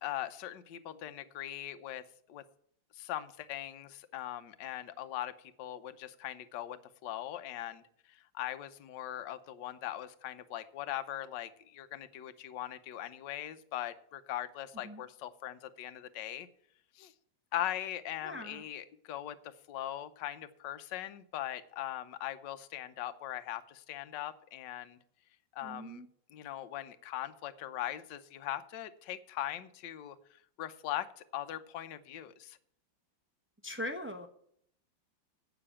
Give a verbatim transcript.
uh, certain people didn't agree with with some things, um, and a lot of people would just kind of go with the flow. And I was more of the one that was kind of like, whatever, like you're gonna do what you want to do anyways, but regardless, like Mhm. we're still friends at the end of the day. I am Yeah. a go with the flow kind of person, but um, I will stand up where I have to stand up. And, um, Mhm. you know, when conflict arises, you have to take time to reflect other point of views. True.